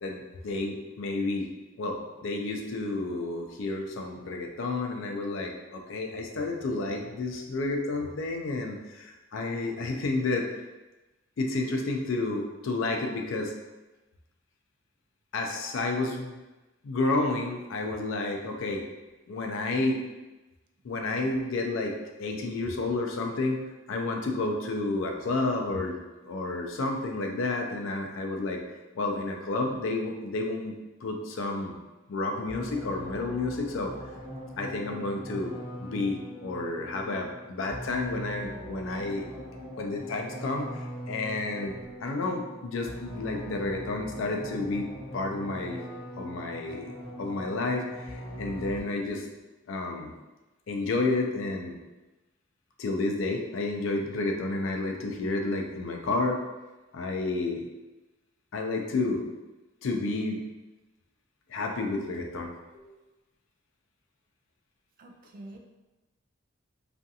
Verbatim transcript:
that they maybe, well, they used to hear some reggaeton, and I was like, okay, I started to like this reggaeton thing, and I I think that it's interesting to to like it because as I was growing, I was like, okay, when I when I get like eighteen years old or something, I want to go to a club or or something like that. And I, I was like, well, in a club, they won't- they won't put some rock music or metal music, so I think I'm going to be or have a bad time when I when I when the times come. And I don't know, just like the reggaeton started to be part of my of my of my life, and then I just um, enjoy it. And till this day, I enjoy reggaeton, and I like to hear it like in my car. I I like to to be happy with reggaeton. Okay.